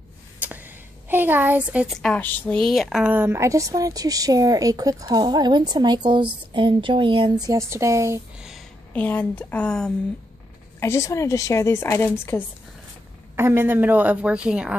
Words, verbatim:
Hey guys, it's Ashley. Um, I just wanted to share a quick haul. I went to Michael's and Joann's yesterday, and um, I just wanted to share these items because I'm in the middle of working on